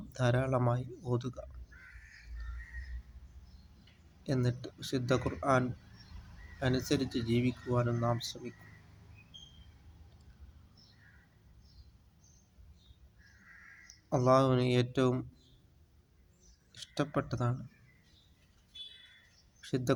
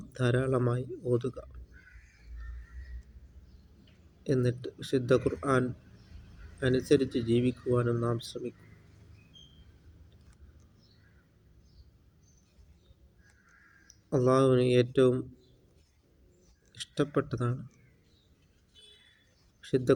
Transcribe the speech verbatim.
ധാരാളമായി ഓതുക. എന്നിട്ട് വിശുദ്ധ ഖുർആൻ അനുസരിച്ച് ജീവിക്കുവാനും നാം ശ്രമിക്കും. അള്ളാഹുവിന് ഏറ്റവും ഇഷ്ടപ്പെട്ടതാണ് വിശുദ്ധ